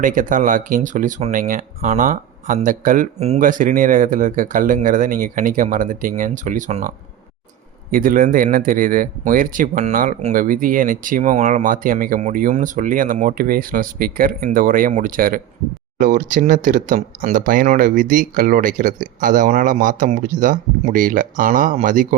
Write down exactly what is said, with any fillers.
உடைக்கத்தான் லாக்கின்னு சொல்லி சொன்னீங்க. ஆனால் அந்த கல் உங்கள் சிறுநீரகத்தில் இருக்க கல்லுங்கிறத நீங்கள் கணிக்க மறந்துட்டீங்கன்னு சொல்லி சொன்னான். இதிலேருந்து என்ன தெரியுது? முயற்சி பண்ணால் உங்கள் விதியை நிச்சயமாக உங்களால் மாற்றி அமைக்க முடியும்னு சொல்லி அந்த மோட்டிவேஷ்னல் ஸ்பீக்கர் இந்த உரையை முடித்தார். இதில் ஒரு சின்ன திருத்தம், அந்த பையனோட விதி கல் உடைக்கிறது, அதை அவனால் மாற்ற முடிஞ்சுதா? முடியல. ஆனால் மதிக்கொ